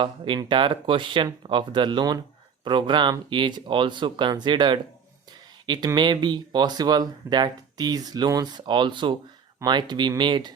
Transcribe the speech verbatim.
The entire question of the loan program is also considered. It may be possible that these loans also might be made